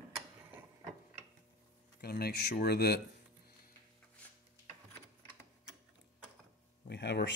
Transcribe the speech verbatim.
Gonna make sure that we have our